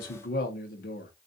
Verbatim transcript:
who dwell near the door.